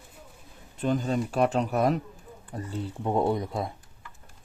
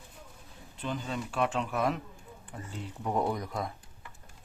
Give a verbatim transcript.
chuan helai mi kar tang khan a lik boka oil kha